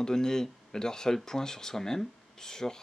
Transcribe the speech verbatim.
donné, bah, de refaire le point sur soi-même, sur